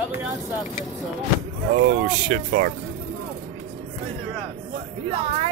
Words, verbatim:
Probably on something, so. Oh, shit, fuck.